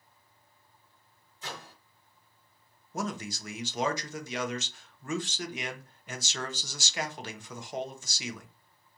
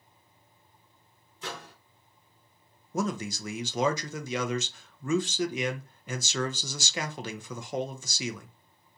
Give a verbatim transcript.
One of these leaves, larger than the others, roofs it in and serves as a scaffolding for the whole of the ceiling.